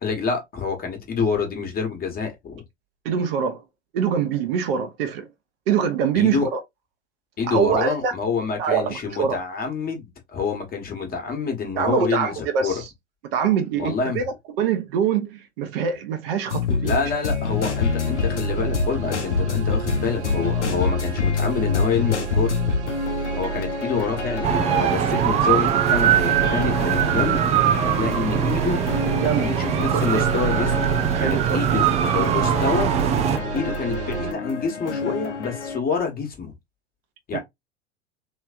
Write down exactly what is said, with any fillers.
ل- لا، هو كانت ايده ورا، دي مش ضربة جزاء. ايده مش وراه، ايده جنبيه مش وراه، تفرق. ايده كانت جنبيه مش ايده وراه. ايده هو قال وراه، ما لك، هو ما لا لا، ما كانش كانتش وراه. متعمد، هو ما كانش متعمد ان يا عم هو يلمس متعمد ايه الكورة. بس؟ متعمد ايه؟ انت والله ما. بينك وبين الجون ما فيها ما فيهاش خطوتين لا مش لا لا، هو انت انت خلي بالك برضه عشان تبقى انت واخد بالك، هو هو ما كانش متعمد ان هو يلمس الكورة. هو كانت ايده وراه فعلا، لو بصيت من زاوية فعلا هي كانت من الجنب، هتلاقي ان ايده يعني تشوف نفس مستوى جسمه، كانت ايده مستوى، ايده كانت بعيدة عن جسمه شوية بس ورا جسمه يعني.